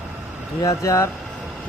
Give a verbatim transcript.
দুই হাজার